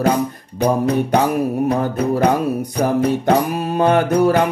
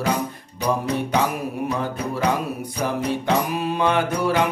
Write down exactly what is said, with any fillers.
मधुरं बमितं मधुरं समितं मधुरं